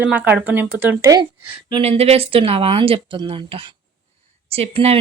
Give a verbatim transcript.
మా కడుపు నింపుతుంటే నువ్వు నింద వేస్తున్నావా అని చెప్తుందంట. చెప్పిన